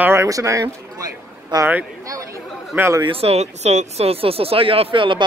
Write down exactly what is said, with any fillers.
All right, what's your name? Clay. All right. Melody. Melody. So, so, so, so, so, so, how y'all feel about